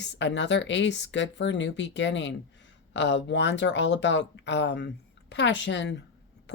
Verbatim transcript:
Another ace, good for a new beginning. Uh, wands are all about um, passion,